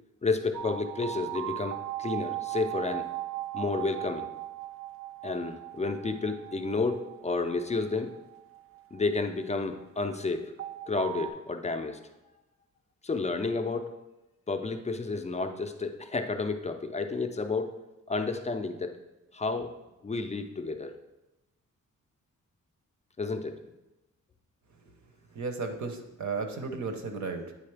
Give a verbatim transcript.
respect public places, they become cleaner, safer, and more welcoming. And when people ignore or misuse them, they can become unsafe, crowded, or damaged. So, learning about public places is not just an academic topic. I think it's about understanding that how we live together, isn't it? Yes, of course, uh, absolutely, you are saying right.